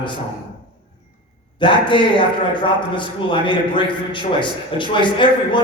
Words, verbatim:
That day after I dropped him at school, I made a breakthrough choice, a choice every one